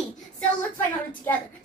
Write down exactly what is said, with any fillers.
So let's find out it together.